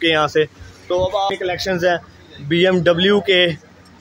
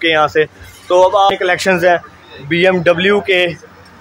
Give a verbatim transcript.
के यहाँ से। तो अब कलेक्शंस हैं बी एम डब्ल्यू के,